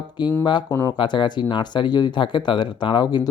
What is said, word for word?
কিংবা কোনো কাছাকাছি নার্সারি যদি থাকে তাদের তারাও কিন্তু